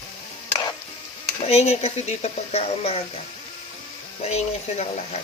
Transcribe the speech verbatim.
Maingay kasi dito pagka umaga. Maingay silang lahat.